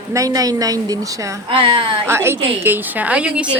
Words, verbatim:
nine nine nine din siya. Ah, uh, eighteen K. Ah, eighteen K siya. Ah, yung isa